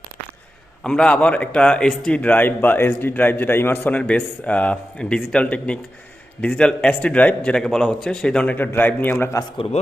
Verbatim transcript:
আমরা আবার একটা এসটি ড্রাইভ বা এসডি ড্রাইভ, যেটা ইমারসনের base digital technique digital ST drive যেটাকে বলা হচ্ছে, সেই ধরনের একটা ড্রাইভ নিয়ে আমরা কাজ করব।